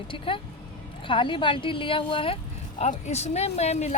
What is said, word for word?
ठीक है, खाली बाल्टी लिया हुआ है। अब इसमें मैं मिला